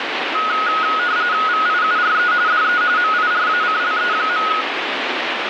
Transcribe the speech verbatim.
(no speech)